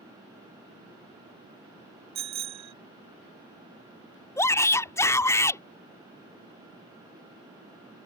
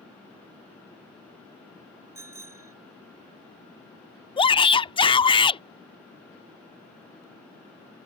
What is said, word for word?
What are you doing?